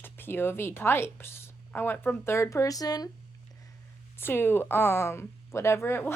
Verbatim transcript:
P O V types. I went from third person to um whatever it was.